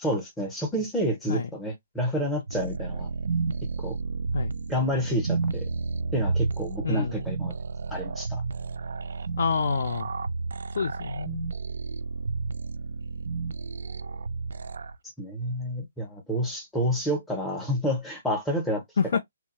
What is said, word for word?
そうですね。食事制限続くとね、フラフラなっちゃうみたいなのは、結構、はい。頑張りすぎちゃって、っていうのは結構僕何回か今までありました。ああ、そうですね。ですね。いや、どうし、どうしよっかな。まあ、暖かくなってきたから。